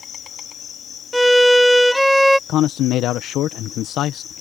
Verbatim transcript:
Coniston made out a short and concise